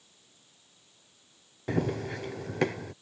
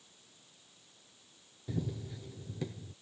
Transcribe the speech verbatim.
(no speech)